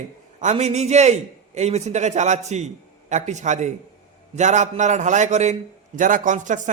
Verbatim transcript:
আমি নিজেই এই মেশিনটাকে চালাচ্ছি একটি ছাদে। যারা আপনারা ঢালাই করেন, যারা কনস্ট্রাকশন